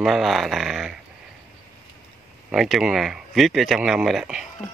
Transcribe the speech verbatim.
nó là là nói chung là vê i pê ở trong năm rồi đó.